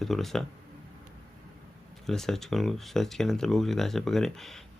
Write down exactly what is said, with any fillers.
थोडासा त्याला सर्च करून सर्च केल्यानंतर बघू शकता अशा प्रकारे